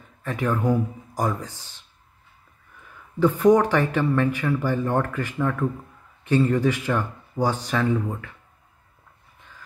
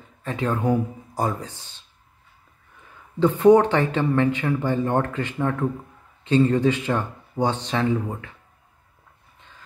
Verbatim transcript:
at your home always. The fourth item mentioned by Lord Krishna to King Yudhishthira was sandalwood.